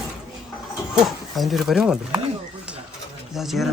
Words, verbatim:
ഓ അതിൻ്റെ ഒരു പരുവമുണ്ട്. ഇതാ ചേർ